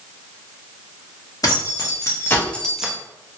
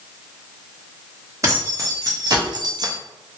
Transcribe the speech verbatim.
(no speech)